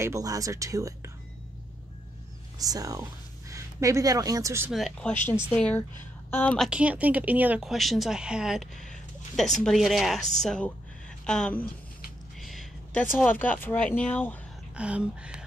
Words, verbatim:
stabilizer to it. So maybe that'll answer some of that questions there. Um, I can't think of any other questions I had that somebody had asked. So um, that's all I've got for right now. Um,